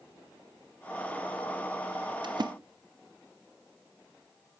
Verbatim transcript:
(no speech)